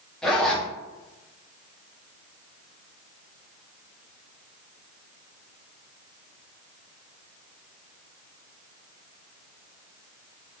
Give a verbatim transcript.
(no speech)